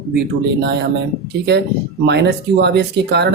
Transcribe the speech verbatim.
We to लेना है हमें, ठीक है। माइनस क्यू अब इसके कारण